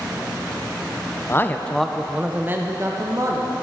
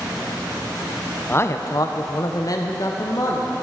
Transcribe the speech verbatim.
I have talked with one of the men who got the money.